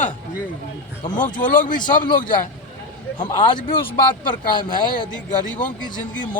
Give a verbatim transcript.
तो मुफ्त वो लोग भी सब लोग जाए। हम आज भी उस बात पर कायम है, यदि गरीबों की जिंदगी